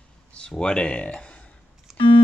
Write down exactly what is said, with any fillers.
Så är det.